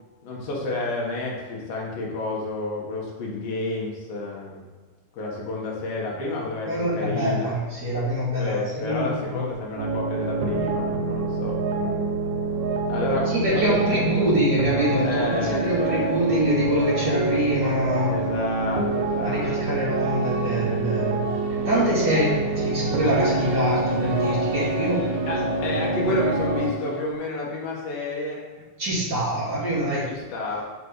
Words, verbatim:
non so se è Netflix, anche coso, quello Squid Games, eh, quella seconda serie, la prima poteva essere Quella era carina, bella, sì, la prima bella, la eh, però la seconda. seconda sembra una copia della prima, non lo so. Allora, Sì, perché è un freebooting, capito? È sempre un eh, freebooting di quello che c'era prima, esatto, a esatto. ricalcare l'onda, è vero, è vero. Tante serie, sì, sempre la casa di carta, per dirti che io Eh, eh, anche quello mi sono visto più o meno la prima serie, ci stava, la prima ci dai, sta.